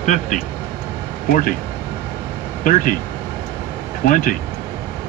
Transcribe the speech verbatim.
fifty, forty, thirty, twenty,